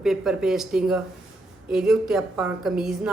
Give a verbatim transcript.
paper pasting ਇਹਦੇ ਉੱਤੇ ਆਪਾਂ ਕਮੀਜ਼